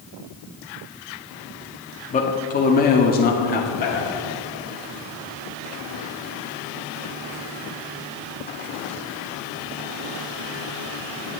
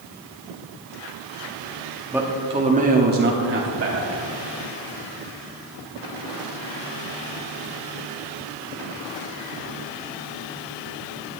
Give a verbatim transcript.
But Ptolemy was not half bad.